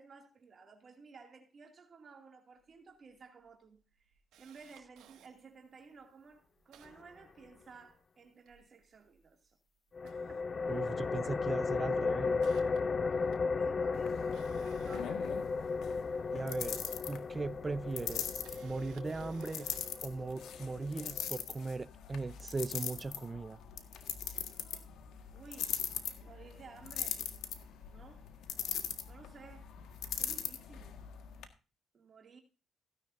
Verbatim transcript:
es más privado. Pues mira, el veintiocho coma uno por ciento piensa como tú. En vez del veinte, el setenta y uno coma nueve por ciento piensa en tener sexo ruidoso. Uf, yo pensé que iba a ser al revés. Y a ver, ¿tú qué prefieres? ¿Morir de hambre o mo- morir por comer en exceso mucha comida? Uy, morir de hambre, ¿no? No lo sé, es difícil. Morir